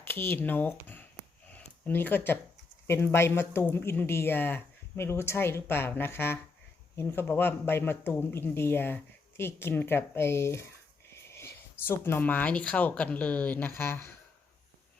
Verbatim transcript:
ขี้นกอันนี้ก็จะเป็นใบมะตูมอินเดียไม่รู้ใช่หรือเปล่านะคะเห็นเขาบอกว่าใบมะตูมอินเดียที่กินกับไอซุปหน่อไม้นี่เข้ากันเลยนะคะ